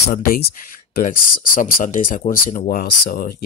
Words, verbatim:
Sundays, but like some Sundays like once in a while. So